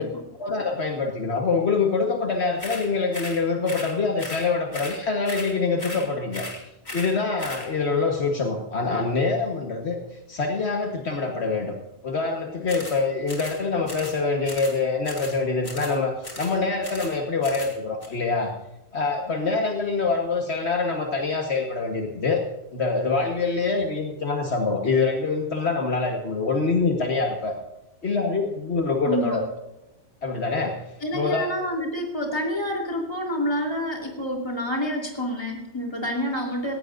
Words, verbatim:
அப்பதான் அத பயன்படுத்திக்கணும். அப்போ உங்களுக்கு கொடுக்கப்பட்ட நேரத்துல நீங்களுக்கு நீங்க விருப்பப்பட்டபடி அந்த செலவிடப்படலை. அதனால இன்னைக்கு நீங்க துக்கப்படுறீங்க. இதுதான் இதுல உள்ள சூட்சமம். ஆனா நேரம்ன்றது சரியாக திட்டமிடப்பட வேண்டும். உதாரணத்துக்கு இப்ப இந்த இடத்துல நம்ம பேச வேண்டியது என்ன பேச வேண்டியது இருக்குன்னா, நம்ம நம்ம நேரத்தை நம்ம எப்படி வரையறுத்துக்கிறோம் இல்லையா? அஹ் இப்ப நேரங்கள்னு வரும்போது சில நேரம் நம்ம தனியா செயல்பட வேண்டியிருக்குது. இந்த இந்த வாழ்வியல்லையே இது இயற்கையான சம்பவம். இது ரெண்டு விதத்துல தான் நம்மளால இருக்க முடியும். ஒண்ணு நீ தனியா இருப்ப, இல்ல அது ஒரு கூட்டத்தோட இருப்ப. அப்படித்தானே? எனக்கு உதா என்னன்னா வந்துட்டு இப்போ தனியா இருக்கிறப்போ நம்மளால இப்போ இப்போ நானே வச்சுக்கோங்களேன். இப்போ தனியா நான் மட்டும்